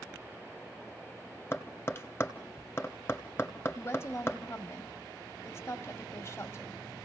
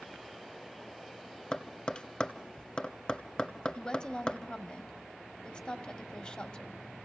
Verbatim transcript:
He went along the promenade. They stopped at the first shelter.